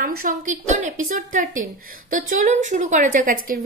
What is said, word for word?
নাম সংকীর্তন episode thirteen. তো চলুন শুরু করা যাক আজকের